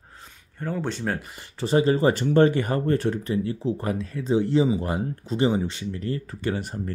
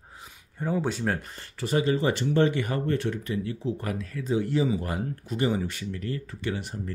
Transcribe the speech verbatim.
현황을 보시면 조사 결과 정발기 하부에 조립된 입구 관 헤더 이음관 구경은 육십 밀리미터, 두께는 삼 밀리미터,